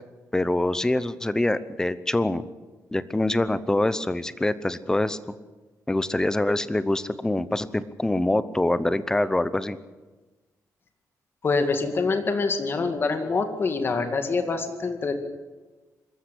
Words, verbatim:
Pero sí, eso sería. De hecho, ya que menciona todo esto, de bicicletas y todo esto, me gustaría saber si le gusta como un pasatiempo como moto o andar en carro o algo así. Pues recientemente me enseñaron a andar en moto y la verdad sí es bastante entretenido.